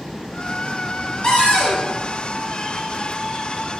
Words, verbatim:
(no speech)